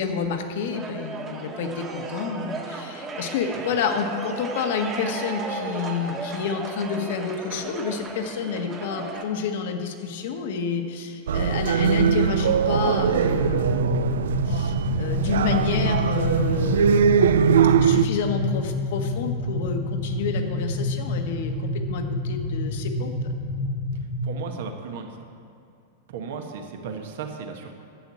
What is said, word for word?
remarqué, il n'a pas été content. Parce que voilà, on, quand on parle à une personne qui, qui est en train de faire autre chose, mais cette personne elle n'est pas plongée dans la discussion et euh, elle n'interagit pas euh, euh, d'une manière euh, suffisamment prof, profonde pour euh, continuer la conversation. Elle est complètement à côté de ses pompes. Pour moi, ça va plus loin que ça. Pour moi, c'est pas juste ça, c'est la surprise.